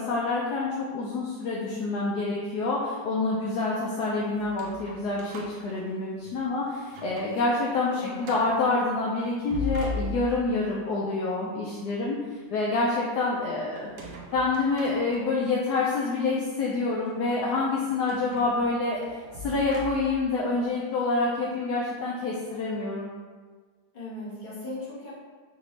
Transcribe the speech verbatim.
Tasarlarken çok uzun süre düşünmem gerekiyor. Onu güzel tasarlayabilmem, ortaya güzel bir şey çıkarabilmem için ama, eee, gerçekten bu şekilde ardı ardına birikince yarım yarım oluyor işlerim ve gerçekten, eee, kendimi, eee, böyle yetersiz bile hissediyorum ve hangisini acaba böyle sıraya koyayım da öncelikli olarak yapayım gerçekten kestiremiyorum. Evet, ya, seni çok